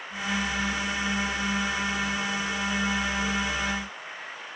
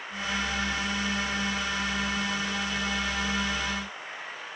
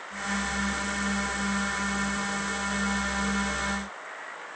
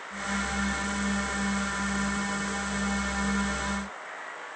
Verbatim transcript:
(no speech)